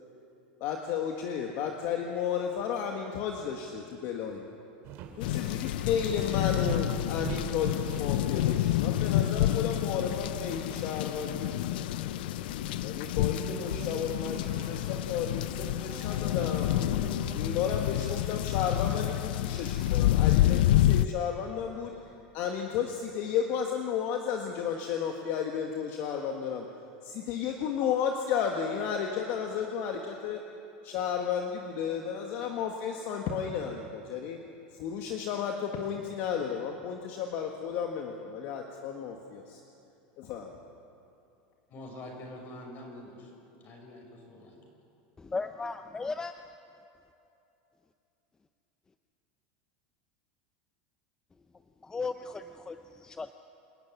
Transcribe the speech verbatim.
بدتر اوکیه، بدترین معارفه رو امینتاج داشته تو بلاین. تو چجوری بین من و امینتاج تو مافیا بشید؟ من به نظر خودم معارفه خیلی شهروندی بود، یعنی با اینکه مجتبی رو مشکوک داشتم تارگت صفرش نزدم، این بارم بهش گفتم شهروند ولی خوب گوشش می‌کنم. علی بنتو سیف شهروندم بود، امینتاج سیت یک و اصلا نوعاز از اینکه من شناختی علی بنتو رو شهروند دارم سیت یک و نوعاز کرده. این حرکت در نظرتون حرکت شهروندی بوده؟ به نظرم مافیای ساین پایینه امینتاج، یعنی فروشش هم حتی پوینتی نداره، من پوینتش هم برای خودم نمیدونم ولی حتما مافیاست. بفهم مذاکره کنندم داداش علی بنتو صحبت بفهم بفهم گو میخوری میخوری شاد